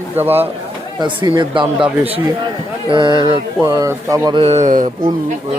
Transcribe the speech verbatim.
যারা সিমের দামটা বেশি, তারপরে ফুল